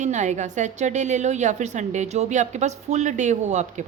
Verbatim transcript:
दिन आएगा, सैटरडे ले लो या फिर संडे, जो भी आपके पास फुल डे हो आपके